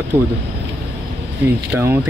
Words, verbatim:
tudo. Então tem